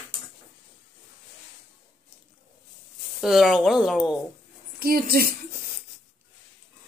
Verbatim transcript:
কি হচ্ছে